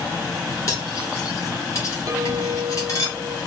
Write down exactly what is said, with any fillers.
(no speech)